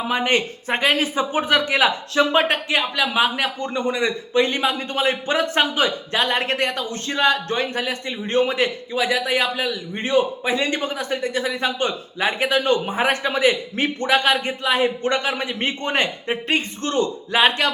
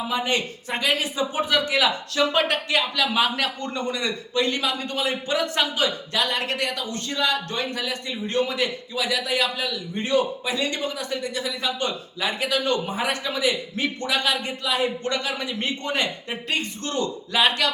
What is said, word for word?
सगळ्यांनी सपोर्ट जर केला शंभर टक्के आपल्या मागण्या पूर्ण होणार आहेत। पहिली मागणी तुम्हाला मी परत सांगतोय, ज्या लाडक्या ताई आता उशिरा जॉईन झाले असतील व्हिडिओ मध्ये किंवा ज्या ताई आपल्या व्हिडिओ पहिल्यांदा बघत असतील त्यांच्यासाठी सांगतोय, लाडक्या ताईंनो महाराष्ट्रामध्ये मी पुढाकार घेतला आहे। पुढाकार म्हणजे मी कोण आहे तर ट्रिक्स गुरु लाडक्या